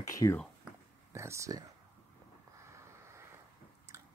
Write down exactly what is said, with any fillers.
Q. That's it.